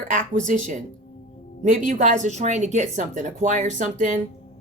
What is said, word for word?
acquisition. Maybe you guys are trying to get something, acquire something.